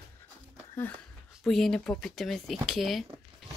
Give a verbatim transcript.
Bu yeni popitimiz iki.